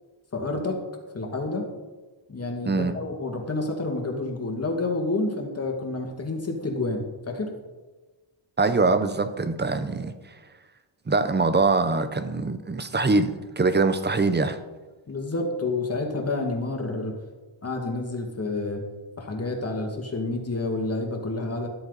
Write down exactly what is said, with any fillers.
في ارضك في العوده. يعني ده امم. لو ربنا ستر وما جابوش جون، لو جابوا جون فانت كنا محتاجين ست جوان، فاكر؟ ايوه، آه، بالظبط انت يعني. لا، الموضوع كان مستحيل، كده كده مستحيل يعني. بالظبط. وساعتها بقى نيمار قعد ينزل في في حاجات على السوشيال ميديا، واللعيبه كلها قعدت